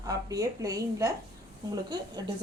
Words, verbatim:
அப்படியே பிளெயினில் உங்களுக்கு டிசைன்